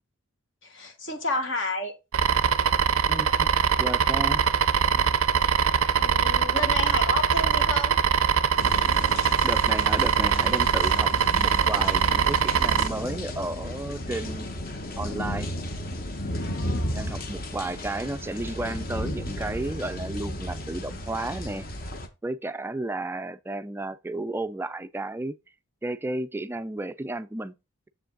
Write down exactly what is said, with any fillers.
Xin chào Hải. Ừm, chào Trang. Ừm, lần này Hải có học thêm gì không? Đợt này hả? Đợt này Hải đang tự học một vài những cái kỹ năng mới ở trên online. Đang học một vài cái nó sẽ liên quan tới những cái gọi là luồng lạch tự động hóa nè, với cả là đang à, kiểu ôn lại cái cái cái kỹ năng về tiếng Anh của mình.